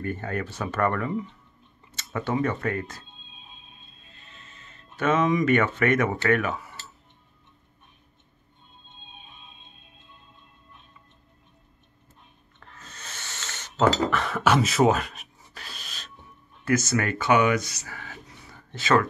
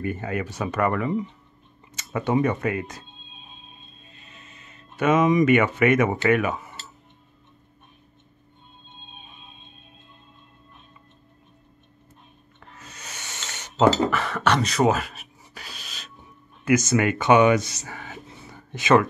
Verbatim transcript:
Maybe I have some problem, but don't be afraid. Don't be afraid of failure. But I'm sure this may cause short